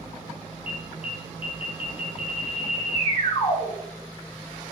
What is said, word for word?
(no speech)